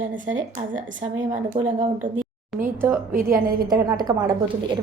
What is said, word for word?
అయినా సరే ఆ సమయం అనుకూలంగా ఉంటుంది. మీతో వీరి అనేది వింతగా నాటకం ఆడబోతుంది.